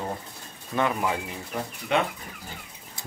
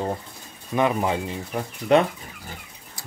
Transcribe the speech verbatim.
Нормальненько, да?